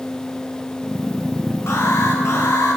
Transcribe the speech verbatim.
(no speech)